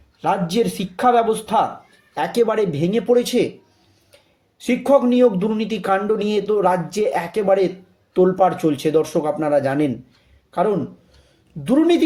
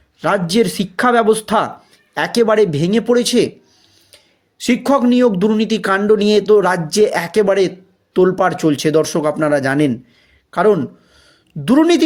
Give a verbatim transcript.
রাজ্যের শিক্ষা ব্যবস্থা একেবারে ভেঙে পড়েছে। শিক্ষক নিয়োগ দুর্নীতি কাণ্ড নিয়ে তো রাজ্যে একেবারে তোলপাড় চলছে, দর্শক আপনারা জানেন, কারণ দুর্নীতি